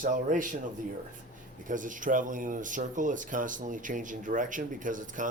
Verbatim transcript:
acceleration of the Earth. Because it's traveling in a circle, it's constantly changing direction because it's constantly